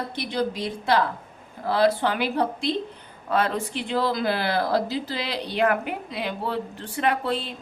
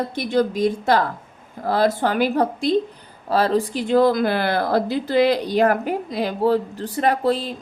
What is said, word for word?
की जो वीरता और स्वामी भक्ति और उसकी जो अद्वितीय यहाँ पे वो दूसरा कोई